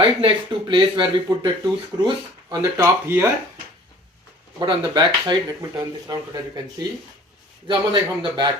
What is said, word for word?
right next to place where we put the two screws on the top here, but on the back side, let me turn this around so that you can see. It's almost like from the back.